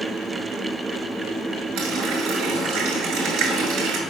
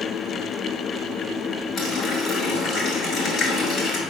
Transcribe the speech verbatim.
(no speech)